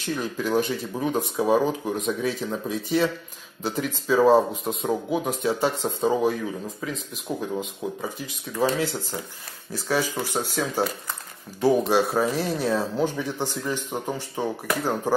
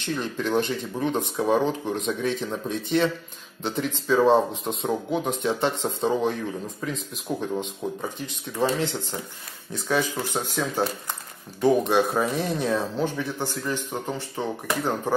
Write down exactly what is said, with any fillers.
Переложите блюдо в сковородку и разогрейте на плите. До тридцать первого августа срок годности, а так со второго июля. Ну, в принципе, сколько это у вас входит? Практически два месяца. Не сказать, что уж совсем-то долгое хранение. Может быть, это свидетельствует о том, что какие-то натуральные